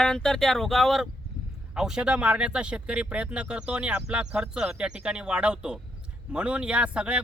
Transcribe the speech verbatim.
त्यानंतर त्या रोगावर औषधं मारण्याचा शेतकरी प्रयत्न करतो आणि आपला खर्च त्या ठिकाणी वाढवतो. म्हणून या सगळ्या